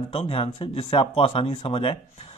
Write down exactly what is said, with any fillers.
तो ध्यान से, जिससे आपको आसानी समझ आए।